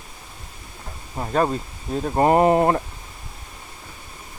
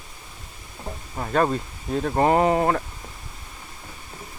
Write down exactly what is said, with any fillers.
À, giao vì gì đó con